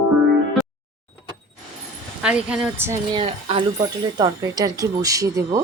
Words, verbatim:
আর এখানে হচ্ছে আমি আলু পটলের তরকারিটা আর কি বসিয়ে দেবো।